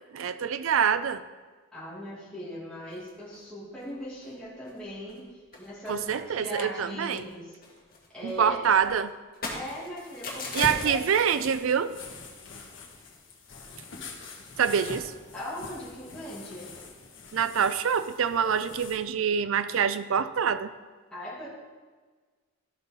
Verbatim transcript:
É, tô ligada. Ah, minha filha, mas eu super investiria também Com nessas certeza, eu também. maquiagens. É, Importada. é, minha filha, E aqui porque vende, viu? Sabia disso? aonde que vende? Natal Shop tem uma loja que vende maquiagem importada. Ah, é